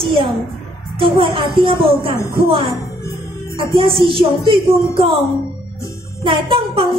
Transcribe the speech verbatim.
上，甲阮阿爹无共款，阿爹时常对阮讲，来当帮。